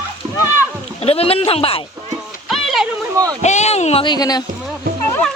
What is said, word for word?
Ada memang tang bay. Eh, lai rumah mon. Eh, yang makin kena.